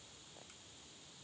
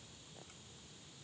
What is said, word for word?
(no speech)